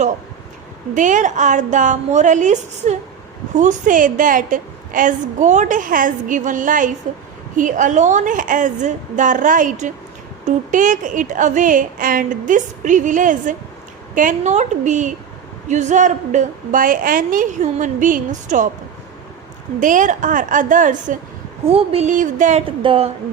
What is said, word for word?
There are the moralists who say that as God has given life, He alone has the right to take it away, and this privilege cannot be usurped by any human being. Stop. There are others who believe that the